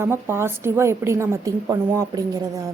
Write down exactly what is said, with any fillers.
நம்ம பாசிட்டிவாக எப்படி நம்ம திங்க் பண்ணுவோம் அப்படிங்கிறத